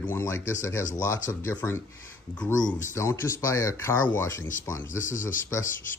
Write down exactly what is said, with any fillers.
One like this that has lots of different grooves. Don't just buy a car washing sponge. This is a spe